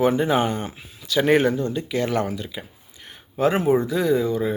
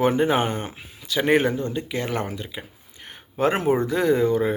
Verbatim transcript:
வந்து நான் சென்னையிலேருந்து வந்து கேரளா வந்திருக்கேன். வரும்பொழுது ஒரு